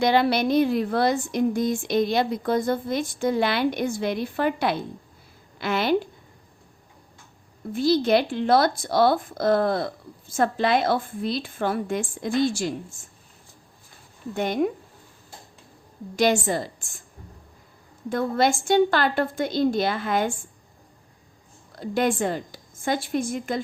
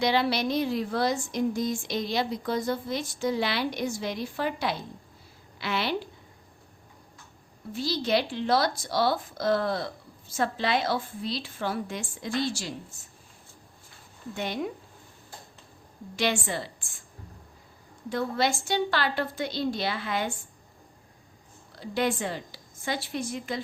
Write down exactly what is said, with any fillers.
There are many rivers in this area, because of which the land is very fertile, and we get lots of uh, supply of wheat from these regions. Then deserts. The western part of the India has desert. Such physical